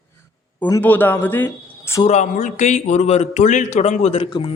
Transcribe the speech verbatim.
ஒன்பதாவது சூரா முல்கை ஒருவர் தொழில் தொடங்குவதற்கு முன்